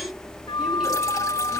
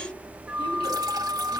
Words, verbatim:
(no speech)